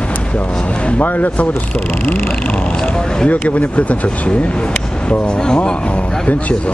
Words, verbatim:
자, 마일레타브르 스토어는 어, 뉴욕 에버뉴 플레이턴 처치 어, 어, 어, 벤치에서